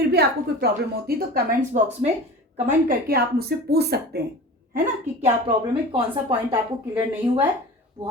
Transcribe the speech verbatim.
फिर भी आपको कोई प्रॉब्लम होती है तो कमेंट्स बॉक्स में कमेंट करके आप मुझसे पूछ सकते हैं, है ना, कि क्या प्रॉब्लम है, कौन सा पॉइंट आपको क्लियर नहीं हुआ है।